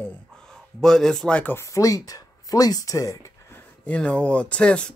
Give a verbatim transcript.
but it's like a fleet, fleece tech, you know, a test